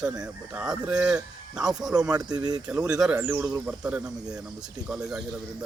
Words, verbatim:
ಕಷ್ಟನೇ. ಬಟ್ ಆದರೆ ನಾವು ಫಾಲೋ ಮಾಡ್ತೀವಿ. ಕೆಲವರು ಇದ್ದಾರೆ, ಹಳ್ಳಿ ಹುಡುಗರು ಬರ್ತಾರೆ ನಮಗೆ, ನಮ್ಮ ಸಿಟಿ ಕಾಲೇಜ್ ಆಗಿರೋದ್ರಿಂದ